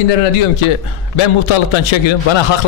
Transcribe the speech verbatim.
Diyorum ki ben muhtarlıktan çekildim, bana haklar